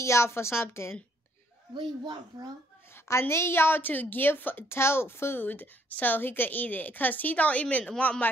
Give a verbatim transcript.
y'all for something. What do you want, bro? I need y'all to give Toad food so he could eat it, cause he don't even want my